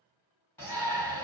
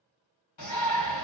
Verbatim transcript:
(no speech)